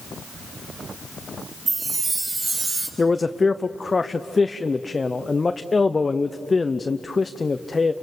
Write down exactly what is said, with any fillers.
There was a fearful crush of fish in the channel, and much elbowing with fins and twisting of tails.